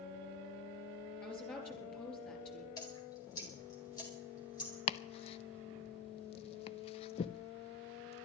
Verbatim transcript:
I was about to propose that to you.